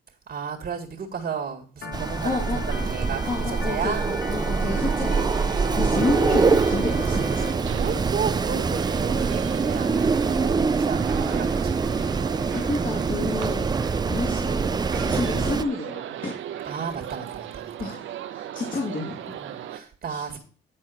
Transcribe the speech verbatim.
아, 그래가지고 미국 가서 무슨 어, 어, 번호나 어. 붙었다는 얘기가 그게 어, 첫째야? 그게, 그게 첫째야. 그래서 이게 근데 진짜 생각보다 아저씨가 같이 시험이더라고. 아, 맞다, 맞다, 맞다, 맞다. 지참도. 어, 나